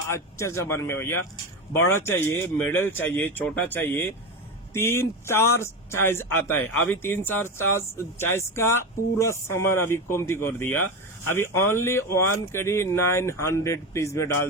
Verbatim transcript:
आज जमाने में भैया बड़ा चाहिए, मिडिल चाहिए, छोटा चाहिए, तीन चार साइज आता है। अभी तीन चार साइज का पूरा सामान अभी कमती कर दिया। अभी only one KD nine hundred rupees में डाल